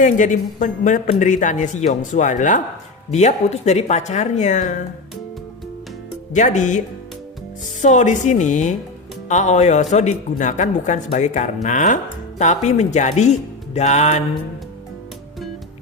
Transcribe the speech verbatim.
Yang jadi penderitaannya si Yongsu adalah dia putus dari pacarnya. Jadi so di sini aoyoso digunakan bukan sebagai karena, tapi menjadi dan.